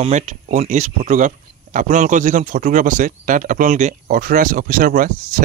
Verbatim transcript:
comment on is photograph আপোনালোকৰ যিখন photograph আছে তাত আপোনালোকে অথৰাইজ অফিচাৰৰ পৰা